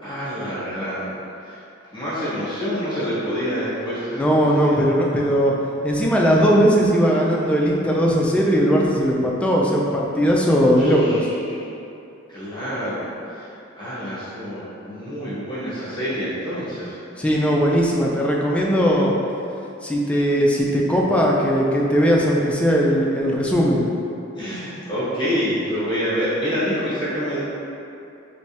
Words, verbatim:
A la gran. Más emoción no se le podía haber puesto a ese No, no, pero no, partido. pero encima las dos veces iba ganando el Inter dos a cero y el Barça se lo empató, o sea, un partidazo de locos. Claro. Ala, estuvo muy buena esa serie entonces. Sí, no, buenísima. Te recomiendo, si te, si te copa, que, que te veas aunque sea el, el resumen. Ok, lo voy a ver. Mira, Nico, y sácame